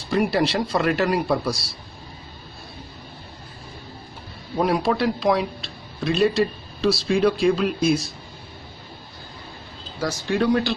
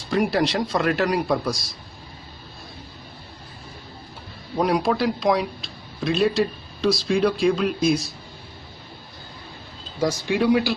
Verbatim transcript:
spring tension for returning purpose. One important point related to speedo cable is the speedometer